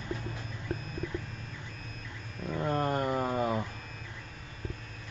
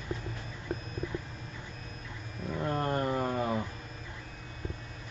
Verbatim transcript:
Uh,